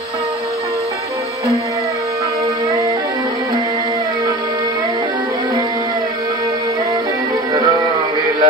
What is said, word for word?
रंगीला